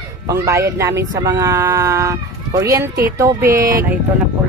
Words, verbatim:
pangbayad namin sa mga kuryente, tubig. Ito na po